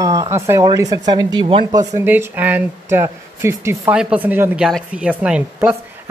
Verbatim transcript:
Uh, as I already said, seventy-one percent and uh, fifty-five percent on the Galaxy S nine Plus.